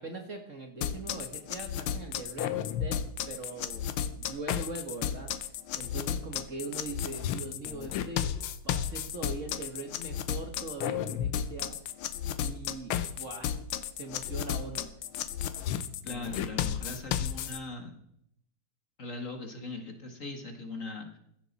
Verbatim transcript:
Apenas en el diecinueve G T A sacan el de Red Dead, pero luego, luego, ¿verdad? Entonces como que uno dice, Dios mío, este va a ser todavía el de Red mejor todavía que el de G T A. Y guau, se emociona uno. Claro, claro, ojalá saquen una... Ojalá luego que saquen el G T A seis, saquen una,